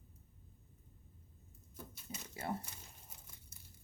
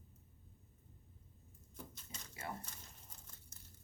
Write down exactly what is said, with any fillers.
There we go.